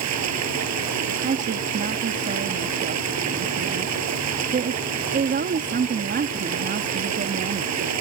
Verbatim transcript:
I should not be selling myself. There, there's always something left in the house to get money.